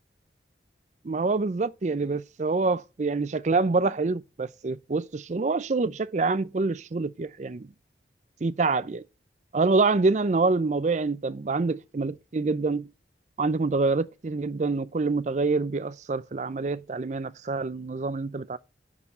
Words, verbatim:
ما هو بالظبط يعني، بس هو في يعني شكلها من بره حلو، بس في وسط الشغل، هو الشغل بشكل عام كل الشغل فيه يعني فيه تعب يعني. هو الموضوع عندنا ان هو الموضوع يعني انت بيبقى عندك احتمالات كتير جدا، وعندك متغيرات كتير جدا، وكل متغير بيأثر في العملية التعليمية نفسها، النظام اللي انت بتاع